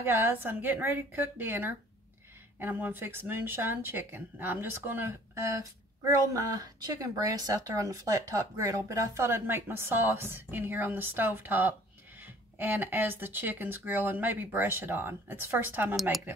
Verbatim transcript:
Hi guys, I'm getting ready to cook dinner and I'm going to fix moonshine chicken. Now I'm just going to uh, grill my chicken breasts out there on the flat top griddle, but I thought I'd make my sauce in here on the stove top and as the chicken's grilling, maybe brush it on. It's the first time I'm making it.